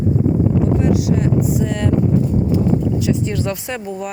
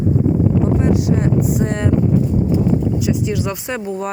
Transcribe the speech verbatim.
По-перше, це частіше за все буває